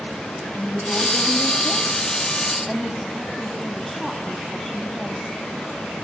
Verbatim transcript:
And you like it, and it's not the shop, it's the